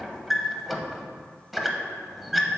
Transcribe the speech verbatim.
(no speech)